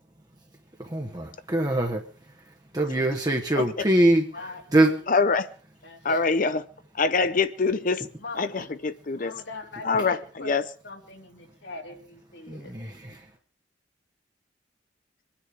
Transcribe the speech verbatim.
Oh my God. W S H O P. The, All right. All right, y'all. I gotta get through this. I gotta get through this. All right, I guess.